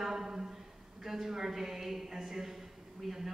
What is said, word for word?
out and go through our day as if we have no